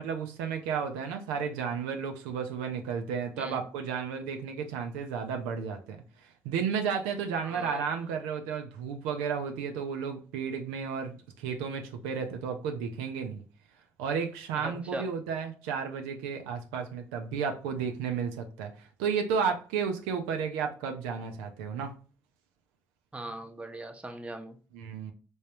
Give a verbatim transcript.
मतलब उस समय क्या होता है ना, सारे जानवर लोग सुबह सुबह निकलते हैं, तो अब हम्म। आपको जानवर देखने के चांसेस ज्यादा बढ़ जाते हैं। दिन में जाते हैं तो जानवर हाँ। आराम कर रहे होते हैं, और धूप वगैरह होती है तो वो लोग पेड़ में और खेतों में छुपे रहते हैं, तो आपको दिखेंगे नहीं। और एक शाम को अच्छा। भी होता है चार बजे के आसपास में, तब भी आपको देखने मिल सकता है। तो ये तो आपके उसके ऊपर है कि आप कब जाना चाहते हो ना। हाँ बढ़िया, समझा मैं। हम्म।